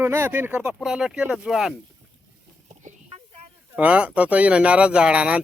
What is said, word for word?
ना तीन करता पुरा लटकेल जुआन हाँ तो तो ये नाराज झाड़ा